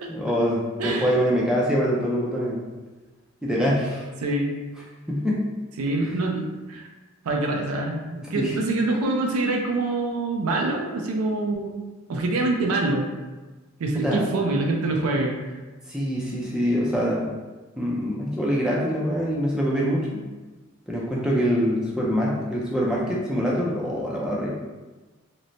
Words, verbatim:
O después cuando me casa siempre todos los botones. Literal. Sí, no, ay, qué risa. ¿Qué, Sí. entonces, ¿qué otro juego consideráis como malo? Así como objetivamente malo. Que es que Puta, fome, la gente lo juegue. sí, sí, sí. O sea, mm, es que igual es gratis la weá y no se lo puede pedir mucho. Pero encuentro que el supermarket, el supermarket simulator, oh, la weá horrible.